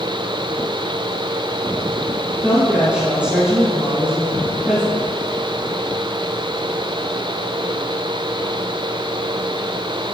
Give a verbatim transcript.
Don Bradshaw, Sergeant at Law, present.